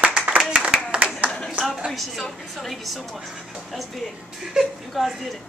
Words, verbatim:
Thank you. I appreciate so, it. So, Thank you so much. That's big. You guys did it.